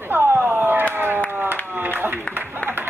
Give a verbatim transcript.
Oh.